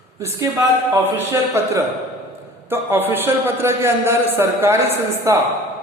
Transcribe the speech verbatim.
उसके बाद ऑफिशियल पत्र, तो ऑफिशियल पत्र के अंदर सरकारी संस्था